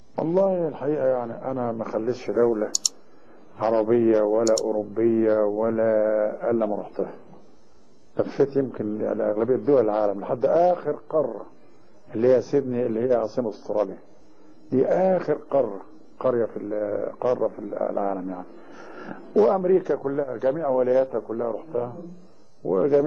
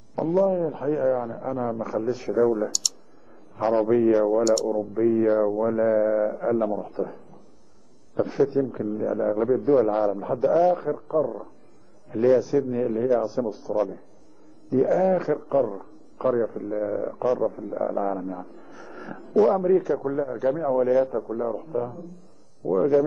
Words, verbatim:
والله الحقيقة يعني أنا ما خليتش دولة عربية ولا أوروبية ولا إلا ما رحتها. لفيت يمكن أغلبية دول العالم لحد آخر قارة اللي هي سيدني اللي هي عاصمة أستراليا. دي آخر قارة قرية في قارة في العالم يعني. وأمريكا كلها جميع ولاياتها كلها رحتها وجميع